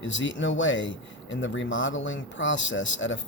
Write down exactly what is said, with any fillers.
is eaten away in the remodeling process at a